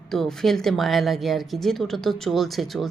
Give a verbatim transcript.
তো ফেলতে মায়া লাগে আর কি, যেহেতু ওটা তো চলছে চলছে